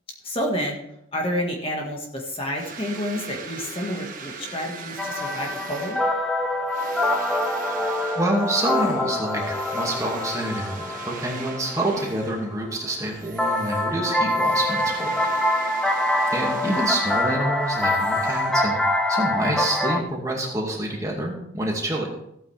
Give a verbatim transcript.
So then, are there any animals besides penguins that use similar strategies to survive the cold? While some animals like musk oxen and emperor penguins huddle together in groups to stay warm and reduce heat loss when it's cold. And even small animals like meerkats and some mice sleep or rest closely together when it's chilly.